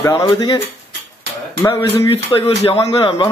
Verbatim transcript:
Bana ötüne. Ben özüm YouTube'da görüş yaman görürüm.